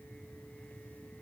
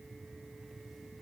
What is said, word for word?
(no speech)